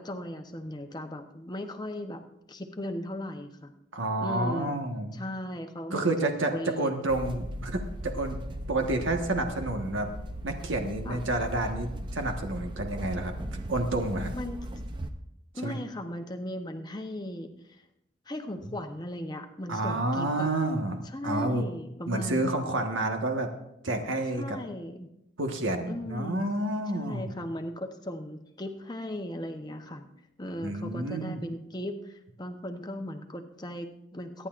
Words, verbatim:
จอยอ่ะส่วนใหญ่จะแบบไม่ค่อยแบบคิดเงินเท่าไหร่ค่ะอ๋อืมอใช่เขาก็คือจะจะจะโกนตรงจะโกนปกติถ้าสนับสนุนแบบนักเขียนนี้ในจอร์แดนนี้สนับสนุนกันยังไงล่ะครับโอนตรงนะมันใช่ไหมไม่ค่ะมันจะมีเหมือนให้ให้ของขวัญอะไรเงี้ยมันอ๋อส่งกิฟต์อ่ะใช่อ๋อประเหมือนซื้อขมาณนั้นองขวัญมาแล้วก็แบบแจกให้ใช่กับผู้เขียนอืมเนาะใช่ค่ะเหมือนกดส่งกิฟต์ให้อะไรอย่างเงี้ยค่ะเอออืเขาก็จะได้เป็นมกิฟต์บางคนก็เหมือนกดใจมัน